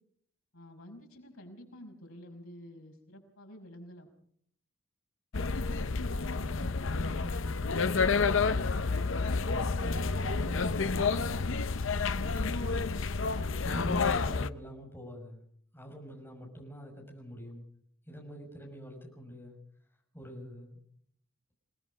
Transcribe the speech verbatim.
ஆ வந்துச்சுன்னா கண்டிப்பா அந்த துறையில வந்து சிறப்பாவே விளங்கலாம். Yesterday, by the way. Yes, big boss. இல்லாமல் போவாது. ஆர்வம் இருந்தால் மட்டும்தான் அதை கற்றுக்க முடியும். இதை மாதிரி திறமை வளர்த்துக்க முடிய ஒரு